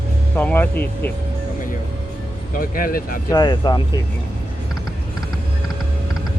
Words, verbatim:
สองร้อยสี่สิบก็ไม่เยอะเราแค่เลยสามสิบใช่สามสิบ